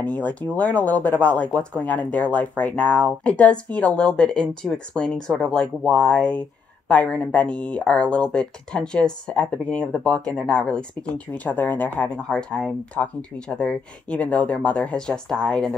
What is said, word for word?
Like, you learn a little bit about like what's going on in their life right now. It does feed a little bit into explaining sort of like why Byron and Benny are a little bit contentious at the beginning of the book, and they're not really speaking to each other, and they're having a hard time talking to each other, even though their mother has just died and